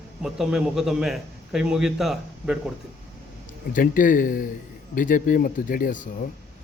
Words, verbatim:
ಮತ್ತೊಮ್ಮೆ ಮುಖದೊಮ್ಮೆ ಕೈ ಮುಗಿತಾ ಬೇಡ್ಕೊಡ್ತೀನಿ. ಜಂಟಿ ಬಿ ಜೆ ಪಿ ಮತ್ತು ಜೆ ಡಿ ಎಸ್ಸು